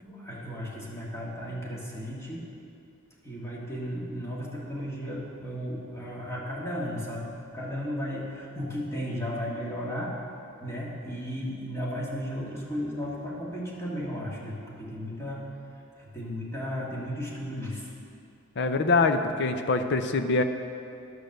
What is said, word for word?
Eu acho que esse mercado está em crescente e vai ter novas tecnologias a, a cada ano, sabe? Cada ano vai, o que tem já vai melhorar, né? E ainda vai surgir outras coisas novas para competir também, eu acho, né? Porque tem muita, tem muita, tem muito estudo nisso. É verdade, porque a gente pode perceber